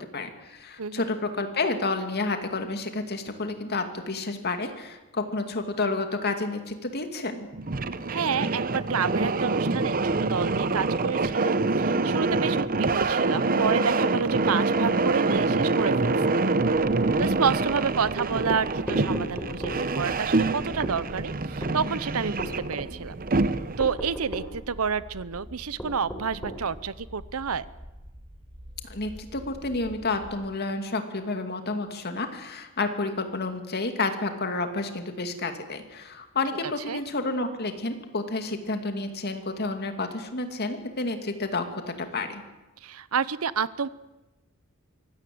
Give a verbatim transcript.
করতে পারে। হুম, ছোট হুম। প্রকল্পে দল নিয়ে হাতে কলমে শেখার চেষ্টা করলে কিন্তু আত্মবিশ্বাস বাড়ে। কখনো ছোট দলগত কাজে নেতৃত্ব দিয়েছেন? হ্যাঁ, একবার ক্লাবের একটা অনুষ্ঠানে ছোট দল নিয়ে কাজ করেছিলাম। শুরুতে বেশ উদ্বিগ্ন ছিলাম। পরে দেখা গেল যে কাজ ভাগ করে নিয়ে শেষ করে ফেলছি। তো স্পষ্টভাবে কথা বলা আর দ্রুত সমাধান খুঁজে বের করাটা আসলে কতটা দরকারি, তখন সেটা আমি বুঝতে পেরেছিলাম। তো এই যে নেতৃত্ব করার জন্য বিশেষ কোনো অভ্যাস বা চর্চা কি করতে হয়? নেতৃত্ব করতে নিয়মিত আত্মমূল্যায়ন, সক্রিয়ভাবে মতামত শোনা আর পরিকল্পনা অনুযায়ী কাজ ভাগ করার অভ্যাস কিন্তু বেশ কাজে দেয়। ঠিক অনেকে আছে। প্রতিদিন ছোট নোট লেখেন, কোথায় সিদ্ধান্ত নিয়েছেন, কোথায় অন্যের কথা শুনেছেন, এতে নেতৃত্বে দক্ষতাটা বাড়ে। আর যদি আত্ম